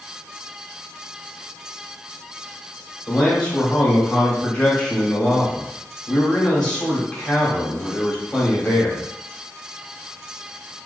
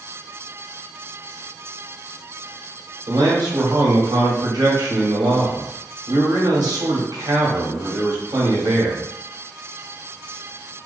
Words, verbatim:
The lamps were hung upon a projection in the lava. We were in a sort of cavern where there was plenty of air.